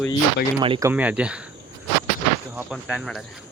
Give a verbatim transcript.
ಈ ಬಗಿನ ಮಳೆ ಕಮ್ಮಿ ಆದ್ಯ आपण प्लॅन माडाले